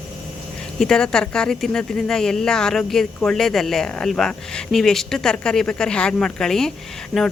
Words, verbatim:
ಈ ಥರ ತರಕಾರಿ ತಿನ್ನೋದ್ರಿಂದ ಎಲ್ಲ ಆರೋಗ್ಯಕ್ಕೆ ಒಳ್ಳೇದಲ್ಲೇ ಅಲ್ವಾ. ನೀವು ಎಷ್ಟು ತರಕಾರಿ ಬೇಕಾದ್ರೆ ಹ್ಯಾಡ್ ಮಾಡ್ಕೊಳ್ಳಿ ನೋಡಿ.